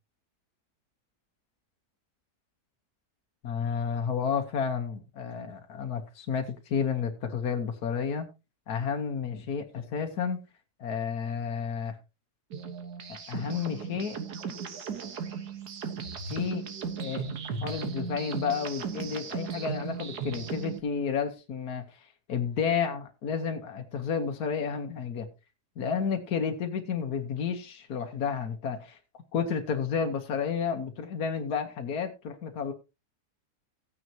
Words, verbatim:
آه هو اه فعلا، آه انا سمعت كتير ان التغذية البصرية اهم شيء اساسا. آه اهم شيء في آه، حوار الديزاين بقى والايديت، اي حاجه لها علاقه بالكرياتيفيتي، رسم، ابداع، لازم التغذيه البصريه اهم حاجه. لان الكرياتيفيتي ما بتجيش لوحدها، انت كتر التغذيه البصريه بتروح دامج بقى الحاجات، تروح مطلع